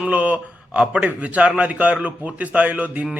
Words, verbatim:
అప్పటి విచారణాధికారులు పూర్తి స్థాయిలో దీన్ని